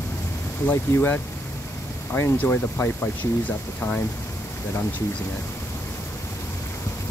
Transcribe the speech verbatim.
Like you, Ed, I enjoy the pipe I choose at the time that I'm choosing it.